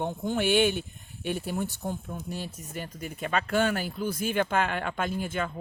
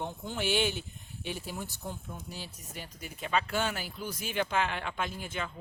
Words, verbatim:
bom com ele. Ele tem muitos componentes dentro dele que é bacana, inclusive a, pa, a palhinha de arroz.